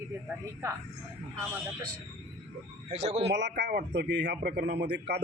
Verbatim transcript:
देत आहे का हा माझा प्रश्न. मला काय वाटतं की ह्या प्रकरणामध्ये का